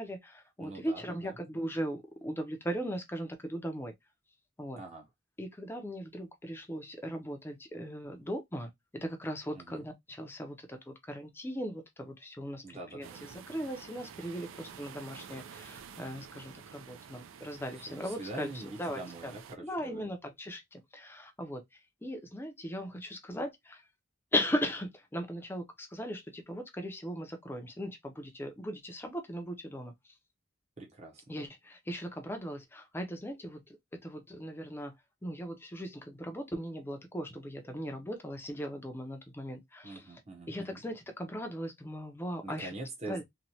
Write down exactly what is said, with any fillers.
Вот, Ну и да, вечером ну я да. как бы уже удовлетворенная, скажем так, иду домой. Вот. Ага. И когда мне вдруг пришлось работать э, дома, это как раз вот Мгм. когда начался вот этот вот карантин, вот это вот все у нас Да-да-да. предприятие закрылось, и нас перевели просто на домашнее, э, скажем так, работу. Нам раздали Всё, всем до работу, сказали, свидания, все, идите давайте, домой, да. да, короче Да, говоря. именно так, чешите. Вот. И знаете, я вам хочу сказать, нам поначалу как сказали, что типа вот, скорее всего, мы закроемся. Ну, типа, будете, будете с работы, но будете дома. Прекрасно. Я, ещё- я еще так обрадовалась. А это, знаете, вот это вот, наверное, ну, я вот всю жизнь как бы работаю, у меня не было такого, чтобы я там не работала, сидела дома на тот момент. Мгм, мгм, И я так, мгм. знаете, так обрадовалась, думаю, вау, а еще Наконец-то я сказали,